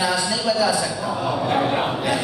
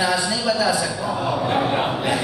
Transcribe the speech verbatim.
नहीं बता सकता।